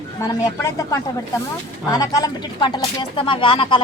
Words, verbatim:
మనం ఎప్పుడైతే పంట పెడతామో వానాకాలం పెట్టి పంటలకు వేస్తామో వానాకాలం